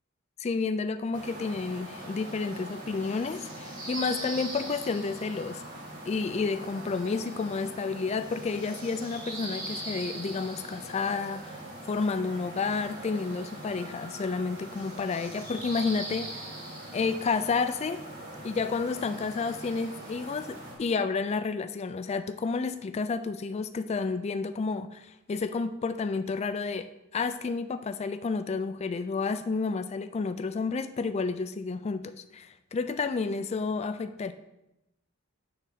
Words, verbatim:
Sí, viéndolo como que tienen diferentes opiniones y más también por cuestión de celos y, y de compromiso y como de estabilidad, porque ella sí es una persona que se ve, digamos, casada, formando un hogar, teniendo a su pareja solamente como para ella, porque imagínate eh, casarse y ya cuando están casados tienen hijos y abren la relación. O sea, ¿tú cómo le explicas a tus hijos que están viendo como ese comportamiento raro de, ah, es que mi papá sale con otras mujeres o ah, es que mi mamá sale con otros hombres, pero igual ellos siguen juntos? Creo que también eso afecta.